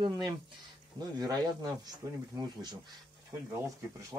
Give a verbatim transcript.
Ну, вероятно, что-нибудь мы услышим. Хоть головка и пришла.